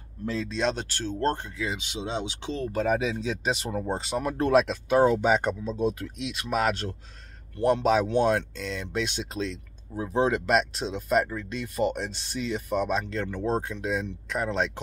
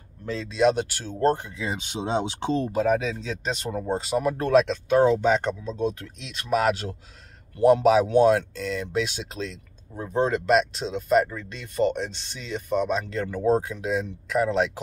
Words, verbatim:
made the other two work again, so that was cool, but I didn't get this one to work. So I'm gonna do like a thorough backup. I'm gonna go through each module one by one and basically revert it back to the factory default and see if um, I can get them to work, and then kind of like